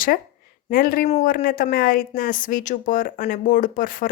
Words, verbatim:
છે. નેલ રિમૂવરને તમે આ રીતના સ્વિચ ઉપર અને બોર્ડ પર ફર